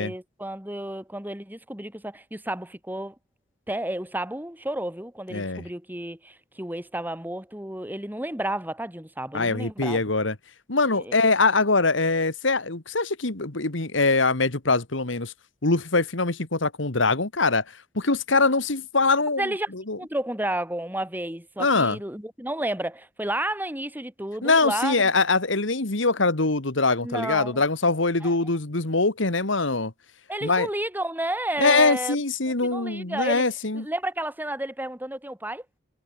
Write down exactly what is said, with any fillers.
Quando, quando ele descobriu que o Sabo... E o Sabo ficou... Até, o Sabo chorou, viu? Quando ele É. descobriu que, que o ex estava morto. Ele não lembrava, tadinho do Sabo. Ele Ah, eu não arrepiei lembrava. agora. Mano, É, é, a- agora, é, cê, o que você acha que, é, a médio prazo, pelo menos, o Luffy vai finalmente encontrar com o Dragon, cara? Porque os caras não se Mas falaram. ele já se encontrou com o Dragon uma vez, só que Ah, Luffy não lembra. Foi lá no início de tudo, não, lá sim, é, no... a- a- ele nem viu a cara do, do Dragon, tá ligado? O Não. Dragon salvou ele do, do, do Smoker, né, mano? Eles Mas. não ligam, né? É, É, sim, sim, Luffy não não. liga. É, Ele sim. lembra aquela cena dele perguntando: Eu tenho pai?